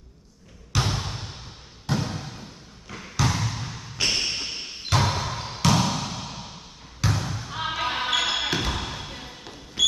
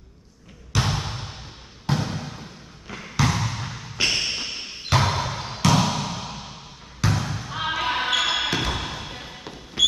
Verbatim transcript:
(no speech)